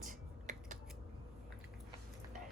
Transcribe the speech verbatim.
(no speech)